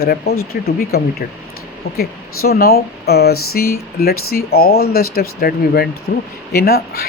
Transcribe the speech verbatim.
repository to be committed. Okay, so now uh, see let's see all the steps that we went through in a